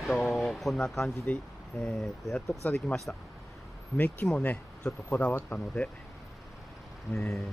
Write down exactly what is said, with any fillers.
とこんな感じで、えー、とやっと草できました。メッキもねちょっとこだわったので、えー